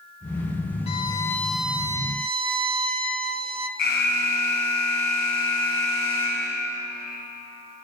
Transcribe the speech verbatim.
(no speech)